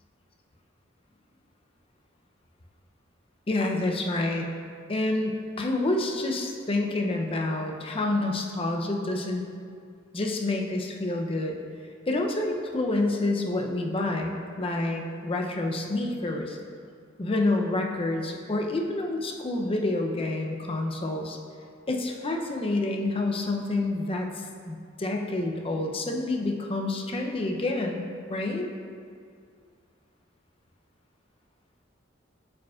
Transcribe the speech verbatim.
Yeah, that's right. And I was just thinking about how nostalgia doesn't just make us feel good. It also influences what we buy, like retro sneakers, vinyl records, or even old school video game consoles. It's fascinating how something that's decade old suddenly becomes trendy again, right?